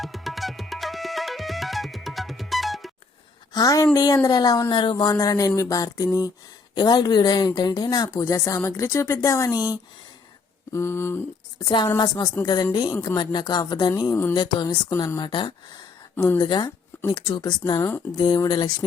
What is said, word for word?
Hi అండి, అందరూ ఎలా ఉన్నారు? బాగున్నారా? నేను మీ భారతిని. ఇవాళ వీడియో ఏంటంటే నా పూజా సామాగ్రి చూపిద్దామని. శ్రావణ మాసం వస్తుంది కదండి, ఇంకా మరి నాకు అవ్వదని ముందే తోమేసుకున్నాను అనమాట. ముందుగా మీకు చూపిస్తున్నాను దేవుడి లక్ష్మీ